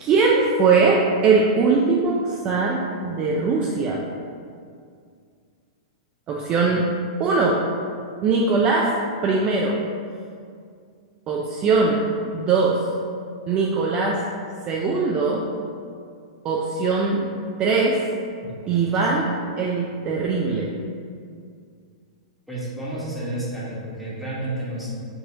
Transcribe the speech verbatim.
¿Quién fue el último zar de Rusia? Opción uno, Nicolás primero. Opción dos, Nicolás segundo. Opción tres, Iván el Terrible. Pues vamos a hacer el descarte porque realmente no sé.